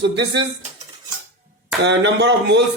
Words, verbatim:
So this is uh, number of moles